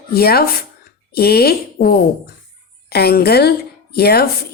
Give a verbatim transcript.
F A O. Angle F